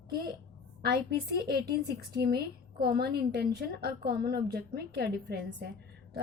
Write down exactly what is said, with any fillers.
कि IPC eighteen sixty में common intention और कॉमन ऑब्जेक्ट में क्या डिफरेंस है। तो